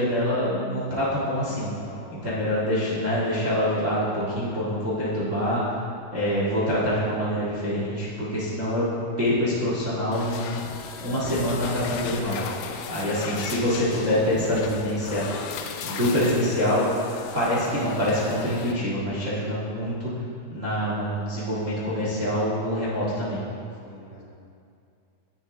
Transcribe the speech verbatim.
dela não tratam como assim, entendeu? Ela deixa, né, deixa ela de lado um pouquinho, pô, não vou perturbar, é, vou tratar de uma maneira diferente, porque senão eu perco esse profissional em uma semana tratando ele mal. Aí assim, se você puder ter essa vivência do presencial, parece que não, parece contra-intuitivo, mas te ajuda muito na, no desenvolvimento comercial no remoto também.